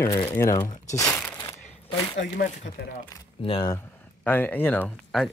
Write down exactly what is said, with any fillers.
or, you know, just... Oh, oh, you might have to cut that out. Nah. I, you know, I,